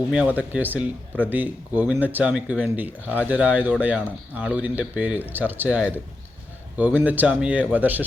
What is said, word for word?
ഭൂമിയവധക്കേസിൽ പ്രതി ഗോവിന്ദച്ചാമിക്ക് വേണ്ടി ഹാജരായതോടെയാണ് ആളൂരിൻ്റെ പേര് ചർച്ചയായത്. ഗോവിന്ദച്ചാമിയെ വധശിക്ഷ